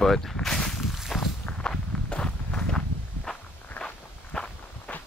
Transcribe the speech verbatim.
but